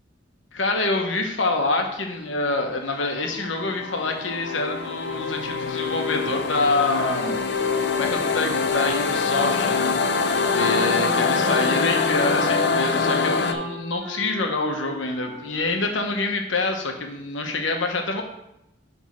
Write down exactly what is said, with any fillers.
Cara, eu ouvi falar que, eh, na verdade, esse jogo eu ouvi falar que eles eram dos antigos desenvolvedores da. Como é que é o nome da, da Ubisoft? Eh, que eles saíram e criaram essa empresa, só que eu não, não consegui jogar o jogo ainda. E ainda tá no Game Pass, só que não cheguei a baixar até.